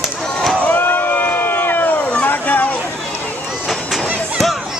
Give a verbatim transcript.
Oh, knockout.